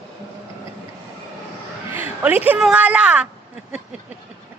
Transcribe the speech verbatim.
Ulitin mo nga la.